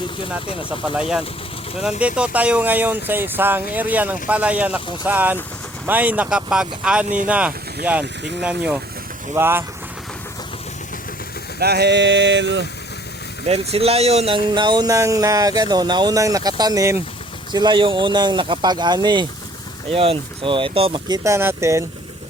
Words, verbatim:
Video natin nasa Palayan. So nandito tayo ngayon sa isang area ng Palayan na kung saan may nakapag-ani na. Yan, tingnan nyo, di ba? Dahil dahil sila yon ang naunang na ano, naunang nakatanim, sila yung unang nakapag-ani. Ayun. So ito makita natin